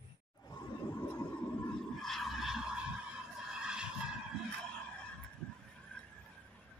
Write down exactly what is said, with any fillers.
(no speech)